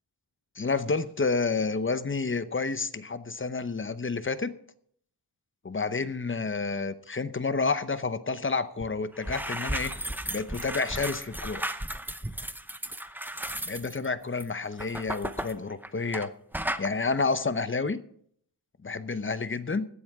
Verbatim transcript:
انا فضلت آه، وزني كويس لحد السنه اللي قبل اللي فاتت. وبعدين آه، تخنت مره واحده فبطلت العب كوره واتجهت ان انا ايه، بقيت متابع شرس للكوره. بقيت بتابع الكوره المحليه والكوره الاوروبيه. يعني انا اصلا اهلاوي، بحب الاهلي جدا.